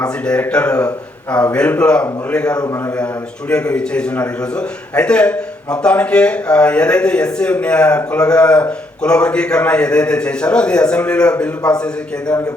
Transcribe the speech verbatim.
మాజీ డైరెక్టర్ వేలుపుల మురళి గారు మన స్టూడియోకి విచ్చేస్తున్నారు ఈరోజు. అయితే మొత్తానికి ఏదైతే ఎస్సీ కులగా కుల వర్గీకరణ ఏదైతే చేశారో అది అసెంబ్లీలో బిల్లు పాస్ చేసి కేంద్రానికి